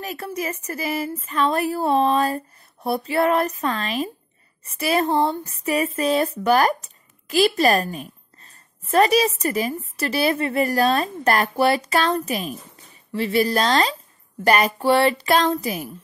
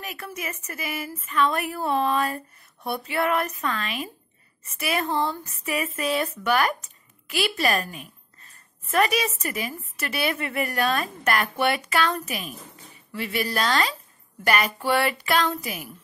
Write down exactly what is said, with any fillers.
Assalamualaikum dear students, how are you all? Hope you are all fine. Stay home, stay safe, but keep learning. So dear students, today we will learn backward counting. We will learn backward counting.